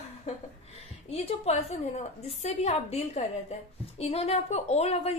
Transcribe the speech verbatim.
ये जो पर्सन है ना जिससे भी आप डील कर रहे थे, इन्होंने आपको ऑल ओवर